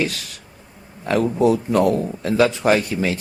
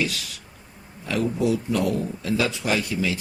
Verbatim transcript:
This I would both know, and that's why he made